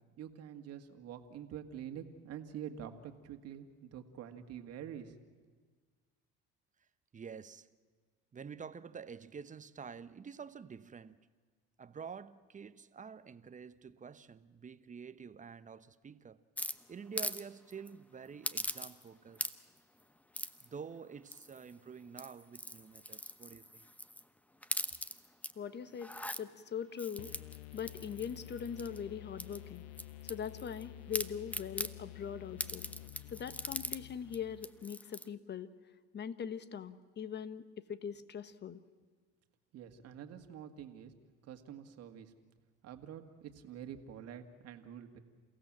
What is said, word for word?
You can just walk into a clinic and see a doctor quickly, though quality varies. Yes, when we talk about the education style, it is also different. Abroad, kids are encouraged to question, be creative, and also speak up. In India, we are still very exam focused, though it's uh, improving now with new methods. What do you think? What you said, that's so true. But Indian students are very hardworking. So that's why they do well abroad also. So that competition here makes the people mentally strong, even if it is stressful. Yes, another small thing is customer service. Abroad, it's very polite and rule based.